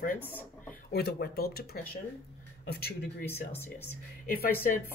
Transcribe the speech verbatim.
or the wet bulb depression of two degrees Celsius. If I said